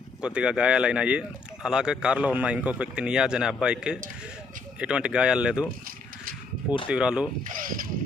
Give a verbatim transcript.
కొద్దిగా గాయాలైనాయి. అలాగే కారులో ఉన్న ఇంకొక వ్యక్తి నియాజ్ అనే అబ్బాయికి ఎటువంటి గాయాలు లేదు. పూర్తి వివరాలు